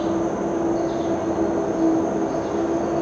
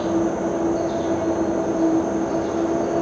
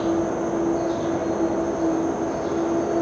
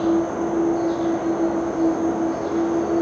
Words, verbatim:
(no speech)